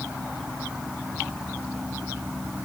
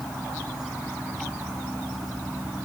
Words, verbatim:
(no speech)